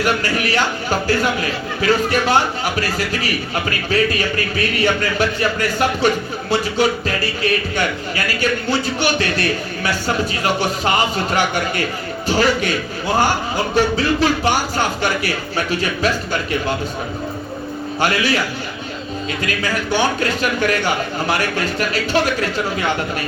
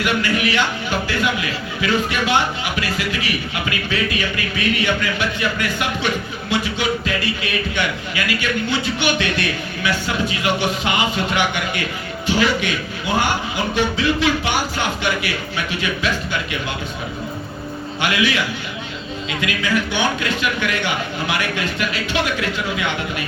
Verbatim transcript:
नहीं लिया तो बपतिस्म ले, फिर उसके बाद अपनी जिंदगी, अपनी बेटी, अपनी बीवी, अपने बच्चे, अपने सब कुछ मुझको डेडिकेट कर, यानी कि मुझको दे दे। मैं सब चीजों को साफ सुथरा करके, धो के, वहां उनको बिल्कुल पाक साफ करके मैं तुझे बेस्ट करके वापस कर दूंगा। हालेलुया। इतनी मेहनत कौन क्रिश्चियन करेगा? हमारे क्रिश्चियन, एक तो क्रिश्चियनों की आदत नहीं